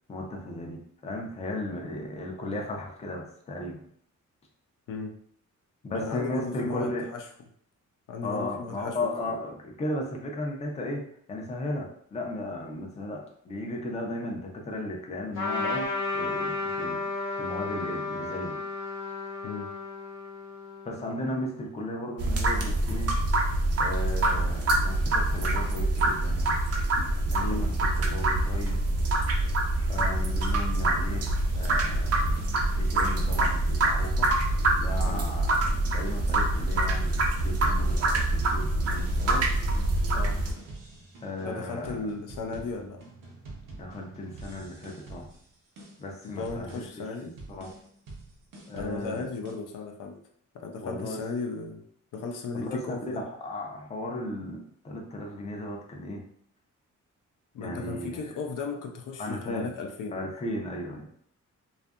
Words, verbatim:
المنتفذة دي فاهم، فهي ال- الكلية فالحة في كده بس تقريبا. مم. أنا بس عندي برضو ميزة في مواد الكلية. حشو، عندي برضو في اه مواد ما هو حشو ك- ما كده، بس الفكرة ان انت ايه يعني سهلة، لا ما متسهلة، بيجي كده دايما الدكاترة اللي تلاقيها من النوع ده في في في ال- في المواد اللي اللي زي دي. مم. بس عندنا ميزة الكلية برضه إن هي بت إيه آه، الأنشطة الطلابية كويسة جدا يعني، عندنا نشاط طلابي كويس. آه، من ضمنهم يعني إيه اي تي ام طبعا أكيد معروفة، ده تقريبا في أي كلية يعني جزء منه بيبقى داخل فيه من المستوى. اه، انت دخلت آه، السنة دي ولا لأ؟ دخلت السنة اللي فاتت اه، بس ما ناوي تخش السنة تأهلتش دي؟ الصراحة. أنا ما آه، دخلتش برضه، بس أنا دخلت. أنا دخلت والله السنة دي، دخلت السنة دي والله كيك السنة أوف دي ده. ح- حوار ال تلات آلاف جنيه دوت كان إيه ما أنت كان في يعني. كيك أوف ده ممكن تخش أنا فيه، كان هناك فاهم ألفين. ألفين أيوه أيوه.